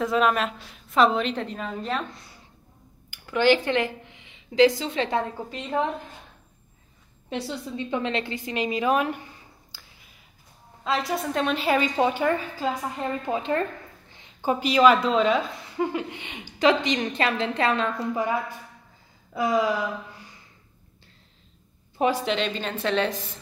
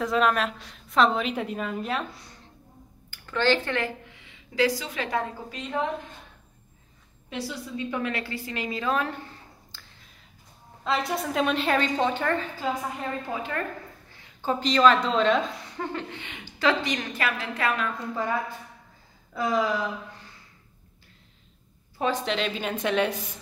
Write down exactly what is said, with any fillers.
zona mea favorită din Anglia. Proiectele de suflet ale copiilor. Pe sus sunt diplomele Cristinei Miron. Aici suntem în Harry Potter, clasa Harry Potter. Copiii o adoră. Tot din Camden Town am cumpărat uh, postere, bineînțeles,